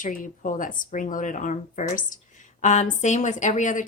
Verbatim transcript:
sure you pull that spring-loaded arm first. Um, same with every other